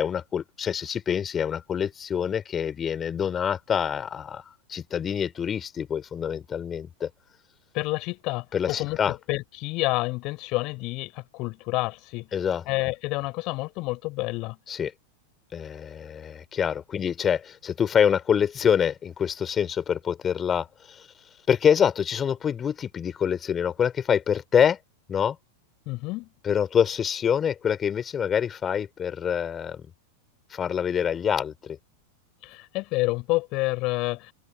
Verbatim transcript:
È una col se se ci pensi è una collezione che viene donata a cittadini e turisti poi fondamentalmente. Per la città Per la o comunque città. per chi ha intenzione di acculturarsi, Esatto. ehm, ed è una cosa molto, molto bella. Sì, ehm, chiaro. Quindi cioè, se tu fai una collezione in questo senso per poterla perché esatto, ci sono poi due tipi di collezioni, no, quella che fai per te, no, Mh-mh. per la tua ossessione e quella che invece magari fai per farla vedere agli altri. È vero, un po' per